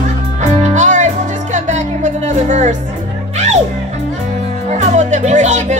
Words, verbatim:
All right, we'll just come back in with another verse. Ow! Or how about the bridge?